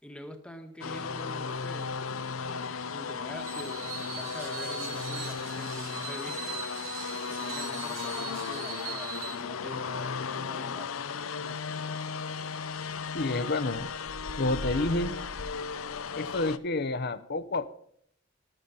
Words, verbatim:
y luego están queriendo entregarse o sentarse a beber en una punta porque no se viste. Sí, eh, bueno, como te dije, esto de que ajá, poco a